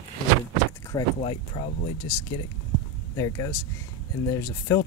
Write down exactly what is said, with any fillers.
Pick the correct light probably, just get it. There it goes. And there's a filter